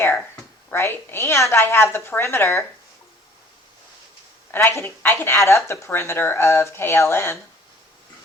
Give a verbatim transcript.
there, right? And I have the perimeter, and I can I can add up the perimeter of K L M.